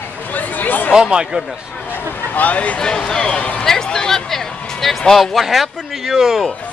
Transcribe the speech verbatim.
Oh my goodness. I don't know. They're still up there. They're still oh, what happened to you?